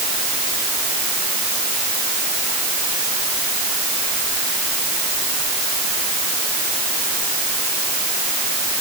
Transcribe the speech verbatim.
(no speech)